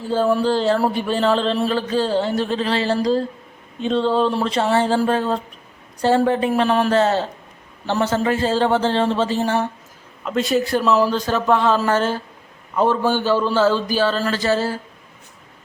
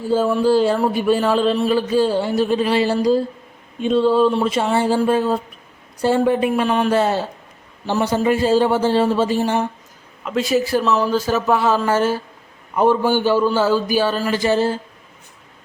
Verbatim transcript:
இதில் வந்து இரநூத்தி பதினாலு ரன்களுக்கு ஐந்து விக்கெட்டுகளை இழந்து இருபது ஓவர் வந்து முடித்தாங்க. இதன் பிறகு ஃபஸ்ட் செகண்ட் பேட்டிங் பண்ண வந்த நம்ம சன்ரைஸ் ஹைதராபாத் அணியில் வந்து பார்த்திங்கன்னா அபிஷேக் சர்மா வந்து சிறப்பாக ஆடினார். அவர் பங்குக்கு அவர் வந்து அறுபத்தி ஆறு ரன் அடித்தார்.